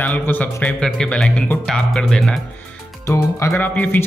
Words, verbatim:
Channel को subscribe करके bell icon को टैप कर देना है। तो अगर आप ये फीचर